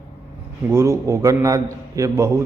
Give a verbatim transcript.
ગુરુ ઓગણનાથ એ બહુ